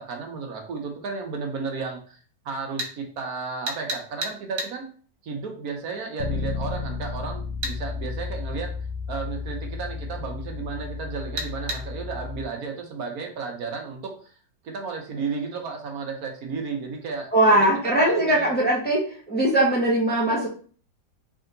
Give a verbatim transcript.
Karena menurut aku itu tuh kan yang bener-bener yang harus kita apa ya Kak, karena kan kita tuh kan hidup biasanya ya dilihat orang kan Kak, orang bisa biasanya kayak ngelihat, eee, ngekritik kita nih, kita bagusnya di mana, kita jeleknya di mana kan Kak, ya udah ambil aja itu sebagai pelajaran untuk kita ngoreksi diri gitu loh Kak, sama refleksi diri. Jadi kayak ya udah Wah, kita keren sih Kakak, berarti bisa menerima masuk